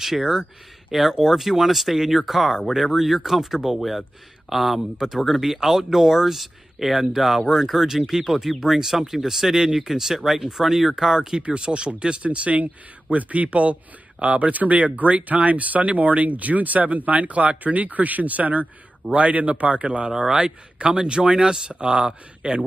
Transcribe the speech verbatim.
chair, or if you want to stay in your car, whatever you're comfortable with. Um, but we're going to be outdoors, and uh, we're encouraging people, if you bring something to sit in, you can sit right in front of your car, keep your social distancing with people. Uh, but it's going to be a great time Sunday morning, June seventh, nine o'clock, Trinity Christian Center, right in the parking lot, all right? Come and join us. Uh, and